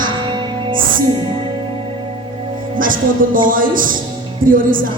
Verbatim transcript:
Sim. Mas quando nós priorizarmos